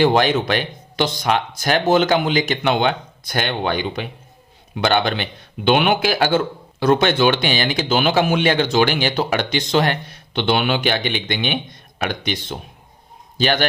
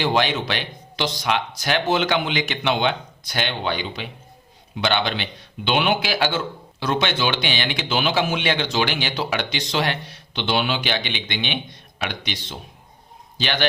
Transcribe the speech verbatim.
Y रुपए, तो छः बोल का मूल्य कितना हुआ, छः वाई रुपए। बराबर में दोनों के अगर रुपए जोड़ते हैं, यानी कि दोनों का मूल्य अगर जोड़ेंगे तो अड़तीस सौ है, तो दोनों के आगे लिख देंगे अड़तीस सौ। याद